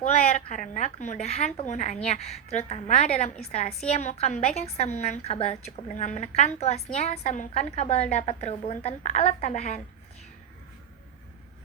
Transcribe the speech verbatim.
populer karena kemudahan penggunaannya, terutama dalam instalasi yang memerlukan banyak sambungan kabel. Cukup dengan menekan tuasnya, sambungkan kabel dapat terhubung tanpa alat tambahan.